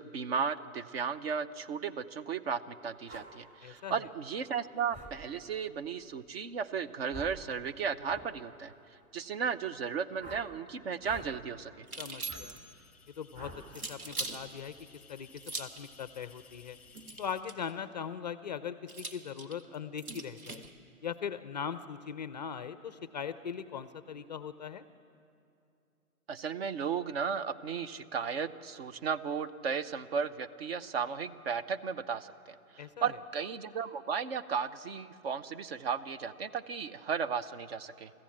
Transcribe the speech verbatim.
बीमार, दिव्यांग या छोटे बच्चों को ही प्राथमिकता दी जाती है। ऐसा और है? ये फैसला पहले से बनी सूची या फिर घर घर सर्वे के आधार पर ही होता है, जिससे ना जो ज़रूरतमंद है उनकी पहचान जल्दी हो सके। समझ गया। ये तो बहुत अच्छे से आपने बता दिया है कि किस तरीके से प्राथमिकता तय होती है। तो आगे जानना चाहूँगा कि अगर किसी की ज़रूरत अनदेखी रह जाए या फिर नाम सूची में ना आए, तो शिकायत के लिए कौन-सा तरीका होता है? असल में लोग ना अपनी शिकायत सूचना बोर्ड, तय संपर्क व्यक्ति या सामूहिक बैठक में बता सकते हैं। ऐसा और है? कई जगह मोबाइल या कागजी फॉर्म से भी सुझाव लिए जाते हैं ताकि हर आवाज़ सुनी जा सके।